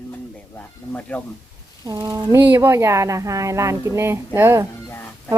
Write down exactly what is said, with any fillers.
มันแบบว่ามันหมดลมอ๋อมีบ่ยาน่ะหายหลานกินแน่เด้อ